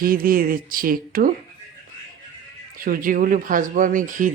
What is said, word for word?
ঘি দিয়ে দিচ্ছি একটু, সুজিগুলি ভাজবো আমি ঘি